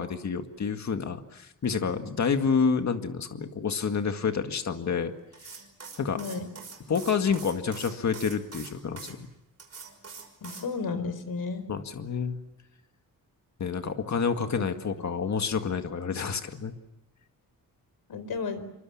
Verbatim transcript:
ができるよっていう風な店がだいぶなんていうんですかね、ここ数年で増えたりしたんで、なんか、はい、ポーカー人口はめちゃくちゃ増えてるっていう状況なんですよね。そうなんですね。なんですよね。ね、なんかお金をかけないポーカーは面白くないとか言われてますけどね。でも